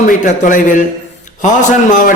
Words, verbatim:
metre தொலைவில் ஹாசன் மாவட்ட